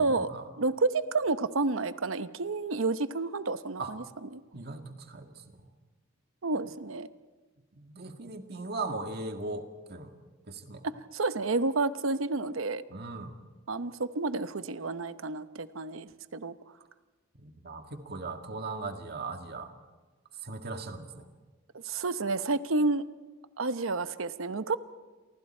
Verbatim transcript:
と、ろくじかんもかかんないかな。行きよじかんはんとかそんな感じですかね。意外と近いですね。そうですね。で、フィリピンはもう英語圏ですよね。あ、そうですね。英語が通じるので、うん、あそこまでの不自由はないかなっていう感じですけど。結構じゃあ東南アジア、アジア、攻めてらっしゃるんですね。そうですね。最近アジアが好きですね。昔